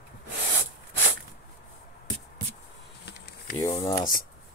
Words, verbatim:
И у нас